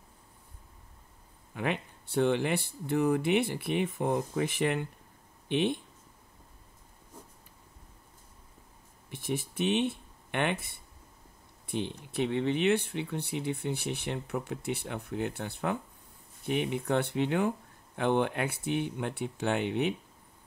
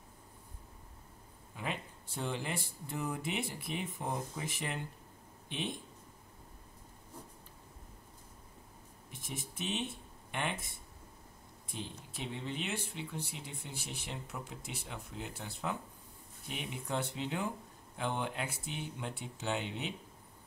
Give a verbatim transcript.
Alright, so let's do this. Okay, for question A, which is T x T. Okay, we will use frequency differentiation properties of Fourier transform. Okay, because we know our xt multiply with